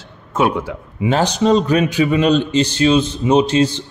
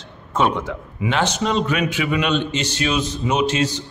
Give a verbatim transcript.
Kolkata. National Green Tribunal issues notice